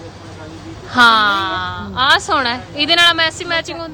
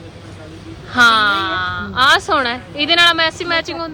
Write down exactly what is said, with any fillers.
ਹਾਂ ਆਹ ਸੋਹਣਾ, ਇਹਦੇ ਨਾਲ ਮੈਚਿੰਗ ਮੈਚਿੰਗ